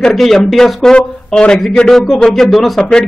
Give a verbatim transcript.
करके एमटीएस को और एग्जीक्यूटिव को बोल के दोनों सेपरेट